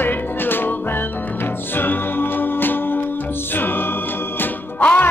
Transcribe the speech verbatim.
Till then, soon, soon. I